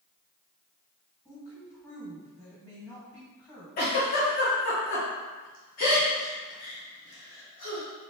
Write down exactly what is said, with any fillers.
Who can prove that it may not be cursed?